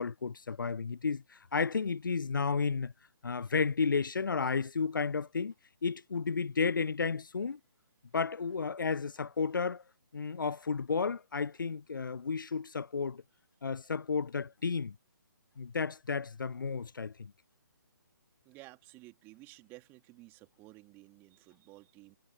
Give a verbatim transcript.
could surviving. It is, I think it is now in uh, ventilation or I C U kind of thing. It would be dead anytime soon. But uh, as a supporter mm, of football, I think uh, we should support uh, support the team. That's that's the most, I think. Yeah, absolutely. We should definitely be supporting the Indian football team.